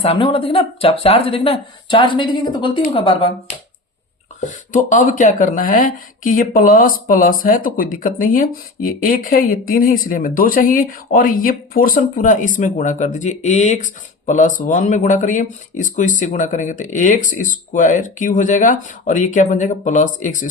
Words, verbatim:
सामने वाला देखना, चार्ज देखना, चार्ज नहीं दिखेंगे तो गलती होगा बार बार। तो अब क्या करना है कि ये प्लस प्लस है तो कोई दिक्कत नहीं है, ये एक है ये तीन है इसलिए हमें दो चाहिए, और ये पोर्शन पूरा इसमें गुणा कर दीजिए, एक्स प्लस वन में गुणा करिए, इसको इससे गुणा करेंगे तो एक्स स्क्वायर क्यूब हो जाएगा, और ये क्या बन जाएगा प्लस एक्स